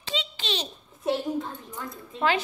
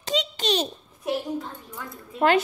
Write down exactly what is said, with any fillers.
Kiki. Satan puppy, one, two, three. Why